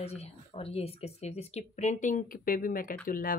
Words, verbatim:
जी। और ये इसके स्लीव्स, इसकी प्रिंटिंग पे भी मैं कहती हूँ लेवल